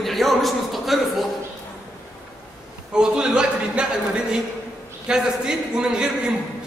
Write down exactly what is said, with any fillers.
العيار مش مستقر في وضع، هو طول الوقت بيتنقل ما بين ايه؟ كذا ستيت ومن غير انبوت.